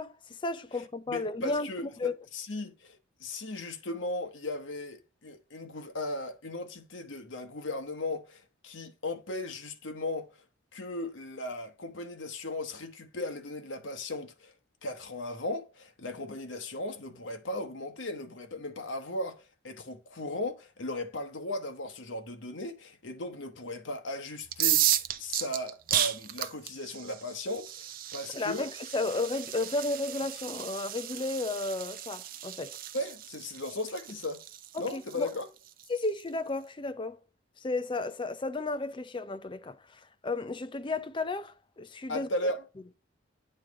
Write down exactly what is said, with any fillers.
C'est ça, je comprends pas Mais le parce lien que entre les deux. si, si justement il y avait une, une, gouv- un- une entité de- d'un gouvernement qui empêche justement que la compagnie d'assurance récupère les données de la patiente quatre ans avant, la compagnie d'assurance ne pourrait pas augmenter, elle ne pourrait pas, même pas avoir, être au courant, elle n'aurait pas le droit d'avoir ce genre de données et donc ne pourrait pas ajuster sa, euh, la cotisation de la patiente parce La que rég- ça, euh, rég- euh, faire une régulation, euh, réguler euh, ça, en fait. ouais, c'est c'est dans ce sens-là que je dis ça. Ok, Non? T'es pas bon. d'accord? Si, si, je suis d'accord, je suis d'accord. C'est, ça, ça, ça donne à réfléchir dans tous les cas. Euh, je te dis à tout à l'heure. Je suis À tout à l'heure. désolée.